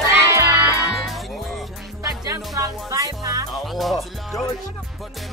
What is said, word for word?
bypass. The Central bypass.